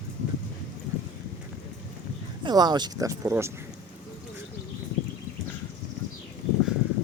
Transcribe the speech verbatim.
І лавочки теж порожні.